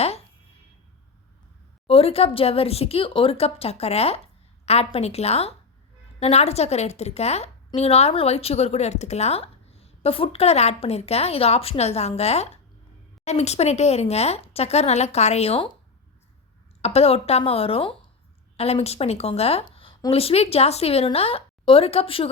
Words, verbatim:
ஒரு கப் ஜவ்வரிசிக்கு ஒரு கப் சர்க்கரை ஆட் பண்ணிக்கலாம். நான் நாட்டு சர்க்கரை எடுத்திருக்கேன், நீங்கள் நார்மல் ஒயிட் சுகர் கூட எடுத்துக்கலாம். இப்போ ஃபுட் கலர் ஆட் பண்ணியிருக்கேன், இது ஆப்ஷனல் தாங்க. மிக்ஸ் பண்ணிகிட்டே இருங்க, சர்க்கரை நல்லா கரையும், அப்போ தான் ஒட்டாமல் வரும். நல்லா மிக்ஸ் பண்ணிக்கோங்க. உங்களுக்கு ஸ்வீட் ஜாஸ்தி வேணும்னா ஒரு கப் சுகர்